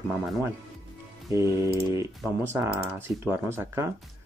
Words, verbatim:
manual. Eh, vamos a situarnos acá